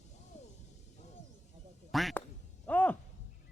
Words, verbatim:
Oh!